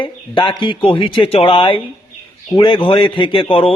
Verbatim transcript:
ডাকি কহিছে চড়াই কুড়ে ঘরে থেকে করো